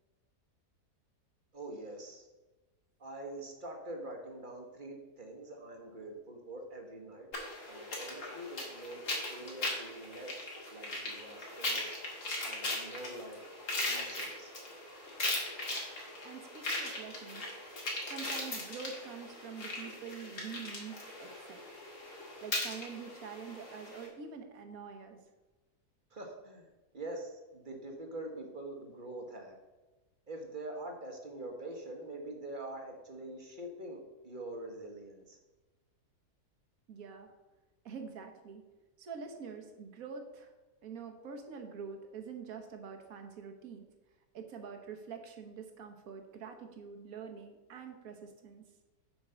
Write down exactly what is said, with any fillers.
Oh, yes. I started writing down three things I'm grateful for every night, and honestly, it makes failure feel less like disasters and more like lessons. And speaking of lessons, sometimes growth comes from the people we least accept, like someone who challenges us or even annoy us. Yes, the difficult people growth hack. If they are testing your patience, maybe they are actually shaping your resilience. Yeah, exactly. So, listeners, growth, you know, personal growth isn't just about fancy routines. It's about reflection, discomfort, gratitude, learning, and persistence.